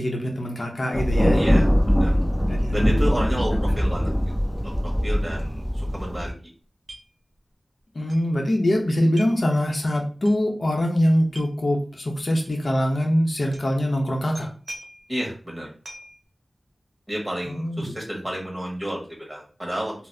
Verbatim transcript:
Hidupnya teman Kakak gitu ya? Iya, bener. Dan dia tuh orangnya low profile banget gitu, low profile dan suka berbagi. Mmm, berarti dia bisa dibilang salah satu orang yang cukup sukses di kalangan circle-nya nongkrong Kakak? Iya, bener. Dia paling Oh, sukses gitu. dan paling menonjol bisa dibilang. Padahal waktu